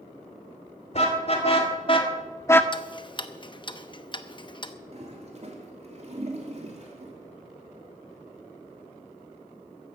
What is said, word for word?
(no speech)